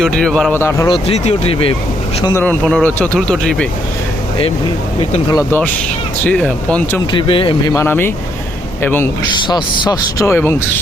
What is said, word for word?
ট্রিপে বারাবাদ আঠারো, তৃতীয় ট্রিপে সুন্দরবন পনেরো, চতুর্থ ট্রিপে এমভি মির্তনখোলা দশ, পঞ্চম ট্রিপে এমভি মানামি এবং ষষ্ঠ এবং